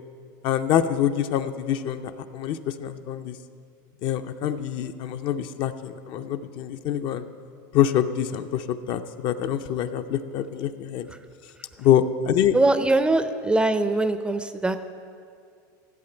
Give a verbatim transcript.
And that is what gives her motivation that, ah, omo, this person has done this. Then I can't be, I must not be slacking. I must not be doing this. Let me go and brush up this and brush up that so that I don't feel like I've left, I've been left behind. But I think, Well, you're not lying when it comes to that.